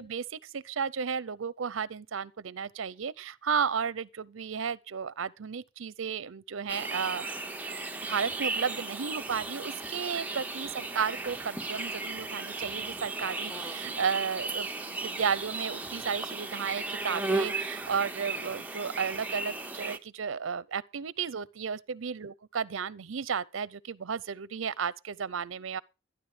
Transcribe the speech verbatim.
Basic शिक्षा जो है लोगों को हर इंसान को लेना चाहिए। हाँ, और जो भी है जो आधुनिक चीज़ें जो हैं अ, भारत में उपलब्ध नहीं हो पा रही है उसके प्रति सरकार को कदम ज़रूर उठाने चाहिए कि सरकारी अ, विद्यालयों में उतनी सारी सुविधाएँ, किताबें और ब जो अलग-अलग तरह की जो अ, एक्टिविटीज़ होती है उस पे भी लोगों का ध्यान नहीं जाता है जो कि बहुत ज़रूरी है आज के ज़माने में।